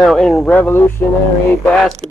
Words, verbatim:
Now in revolutionary basketball.